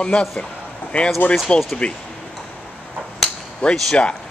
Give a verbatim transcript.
Nothing. Hands where they're supposed to be. Great shot.